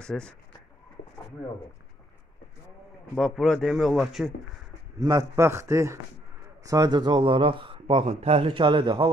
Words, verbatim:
Siz bax, bura demək olar ki, mətbəxdir. Sadəcə olaraq, baxın, təhlükəlidir.